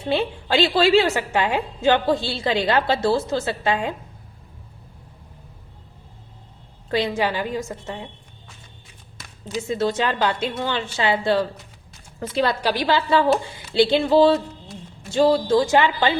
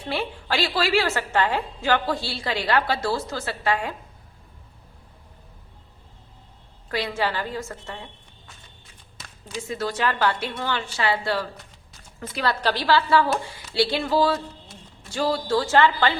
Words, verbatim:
में, और ये कोई भी हो सकता है जो आपको हील करेगा। आपका दोस्त हो सकता है, कोई अनजाना भी हो सकता है जिससे दो चार बातें हों और शायद उसके बाद कभी बात ना हो, लेकिन वो जो दो चार पल